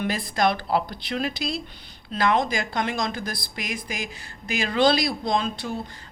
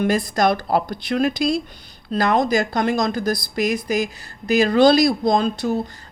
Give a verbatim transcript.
missed out opportunity. Now they're coming onto this space. They they really want to